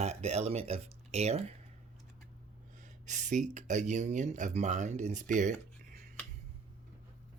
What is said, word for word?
Uh, the element of air. Seek a union of mind and spirit.